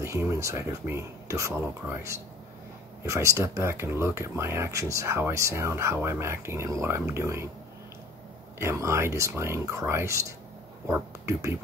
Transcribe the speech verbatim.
the human side of me to follow Christ. If I step back and look at my actions, how I sound, how I'm acting, and what I'm doing, am I displaying Christ? Or do people